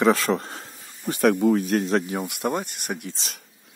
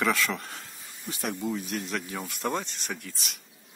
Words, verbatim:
Хорошо. Пусть так будет день за днем вставать и садиться.